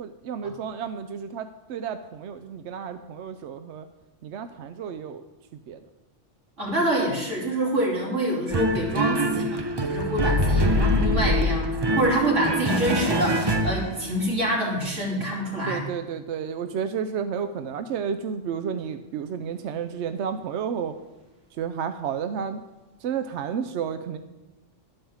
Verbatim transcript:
要么装，要么就是他对待朋友，就是你跟他还是朋友的时候和你跟他谈的时候也有区别的。哦，那倒也是，就是会人会有的时候伪装自己嘛，就是会把自己当成另外一个样子，或者他会把自己真实的呃情绪压得很深，你看不出来。对对对对，我觉得这是很有可能，而且就是比如说你，比如说你跟前任之间当朋友后觉得还好，但他真的谈的时候肯定